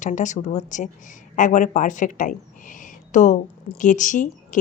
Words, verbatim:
অনুষ্ঠানটা শুরু হচ্ছে, একবারে পারফেক্ট টাইম। তো গেছি